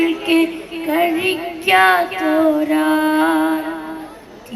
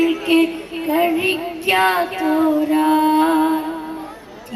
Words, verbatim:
കഴിക്കാത്തോരാ